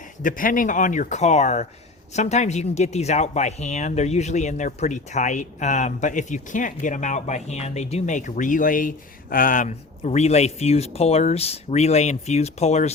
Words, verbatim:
depending on your car, sometimes you can get these out by hand. They're usually in there pretty tight. Um, but if you can't get them out by hand, they do make relay, um, relay fuse pullers, relay and fuse pullers.